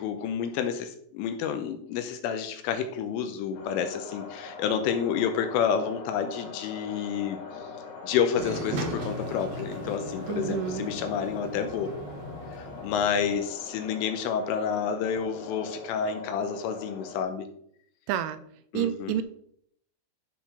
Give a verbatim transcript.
Tipo, com muita necessi muita necessidade de ficar recluso, parece, assim. Eu não tenho e eu perco a vontade de de eu fazer as coisas por conta própria. Então, assim, por exemplo, se Uhum. me chamarem eu até vou, mas se ninguém me chamar pra nada, eu vou ficar em casa sozinho, sabe. Tá. E e me Uhum.